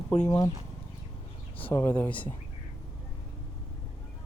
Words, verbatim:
পরিমাণ সবেদা হয়েছে।